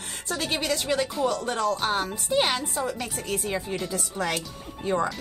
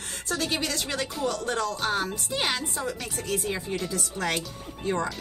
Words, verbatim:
So they give you this really cool little um, stand, so it makes it easier for you to display your